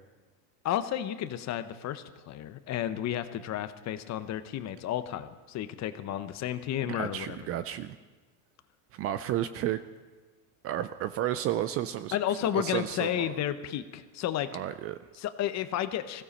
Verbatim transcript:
I'll say you could decide the first player, and we have to draft based on their teammates all time. So you could take them on the same team or Got you, whatever. got you. For my first pick, our, our first, so let's say some. And also, we're let's gonna say some, say their peak. So like, all right, yeah. So if I get